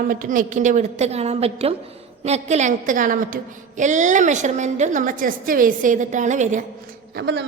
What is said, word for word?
പറ്റും, നെക്കിൻ്റെ വിടുത്ത് കാണാൻ പറ്റും, നെക്ക് ലെങ്ത്ത് കാണാൻ പറ്റും. എല്ലാ മെഷർമെൻറ്റും നമ്മൾ ചെസ്റ്റ് ബേസ് ചെയ്തിട്ടാണ് വരിക. അപ്പോൾ